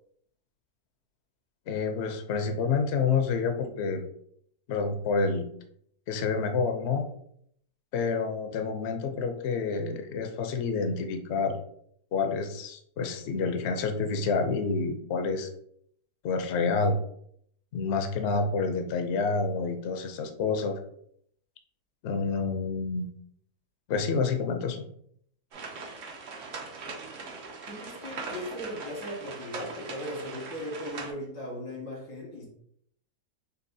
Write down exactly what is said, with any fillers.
Eh, pues principalmente uno se iría porque, perdón, por el que se ve mejor, ¿no? Pero de momento creo que es fácil identificar cuál es, pues, inteligencia artificial y cuál es, pues, real, más que nada por el detallado y todas estas cosas. Mm, pues sí, básicamente eso. Sí, es que eso de lo que hace la creatividad, porque bueno, o sea, yo podría pedir ahorita una imagen y